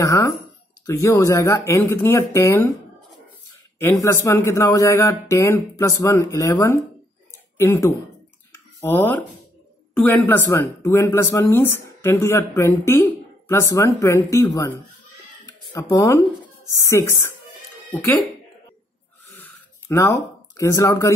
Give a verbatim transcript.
यहां तो ये हो जाएगा n कितनी है टेन, n प्लस वन कितना हो जाएगा ten plus one eleven into और to N plus one, to N plus one means ten to जा twenty plus one twenty one upon six. Okay now cancel out करिए।